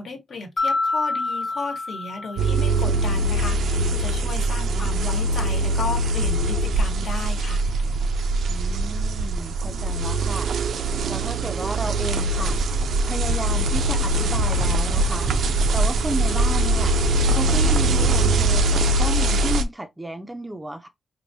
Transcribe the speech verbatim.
ได้เปรียบเทียบข้อดีข้อเสียโดยที่ไม่กดดันนะคะจะช่วยสร้างความไว้ใจแล้วก็เปลี่ยนพฤติกรรมได้ค่ะอืมเข้าใจแล้วค่ะแล้วถ้าเกิดว่าเราเองค่ะพยายามที่จะอธิบายแล้วนะคะแต่ว่าคนในบ้านเนี่ยเขาก็ยังมีโอเคกับข้อมูลที่มันขัดแย้งกันอยู่อะค่ะ